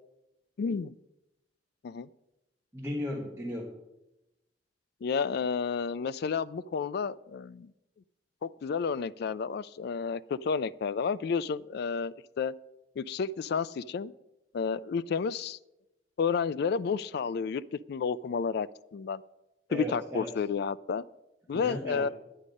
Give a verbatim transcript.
Hı hı. Dinliyorum, dinliyorum. Ya e, mesela bu konuda çok güzel örnekler de var, e, kötü örnekler de var. Biliyorsun e, işte yüksek lisans için e, ülkemiz öğrencilere burs sağlıyor yurt dışında okumaları açısından. Evet, TÜBİTAK burs evet. veriyor hatta. Hı Ve hı, e, evet.